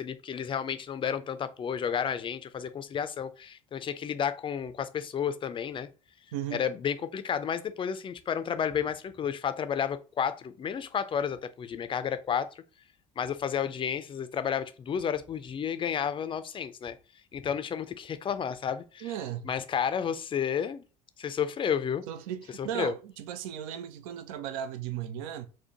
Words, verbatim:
ali, porque eles realmente não deram tanto apoio, jogaram a gente, eu fazia conciliação. Então eu tinha que lidar com, com as pessoas também, né? Uhum. Era bem complicado, mas depois, assim, tipo, era um trabalho bem mais tranquilo. Eu, de fato, trabalhava quatro, menos de quatro horas até por dia. Minha carga era quatro, mas eu fazia audiências, eu trabalhava, tipo, duas horas por dia e ganhava novecentos, né? Então não tinha muito o que reclamar, sabe? É. Mas, cara, você... Você sofreu, viu? Sofri. Você sofreu. Não, tipo assim, eu lembro que quando eu trabalhava de manhã,